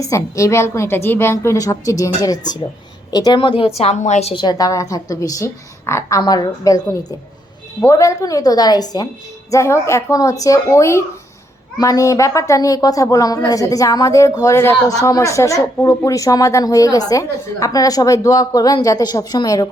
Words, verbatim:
দেখছেন এই ব্যালকনিটা, যে ব্যালকনিটা সবচেয়ে ডেঞ্জারাস ছিল, এটার মধ্যে হচ্ছে আম্মু আইসে সাথে দাঁড়া থাকতো বেশি, আর আমার ব্যালকনিতে বোর ব্যালকনিতেও দাঁড়াইছে। যাই হোক, এখন হচ্ছে ওই মানে ব্যাপারটা নিয়ে কথা বললাম আপনাদের সাথে যে আমাদের ঘরের একটা সমস্যা পুরোপুরি সমাধান হয়ে গেছে। আপনারা সবাই দোয়া করবেন যাতে সবসময় এরকম